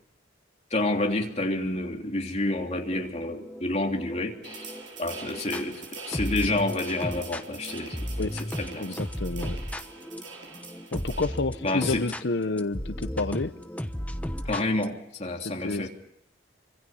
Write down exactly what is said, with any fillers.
Tu on va dire que tu as une vue, on va dire, euh, de longue durée. Ah, c'est c'est déjà, on va dire, un avantage. C'est Oui, c'est très bien. exactement. En tout cas, ça m'a fait Ben, plaisir de c'est te, de te parler. pareillement, ça, ça m'est C'était fait.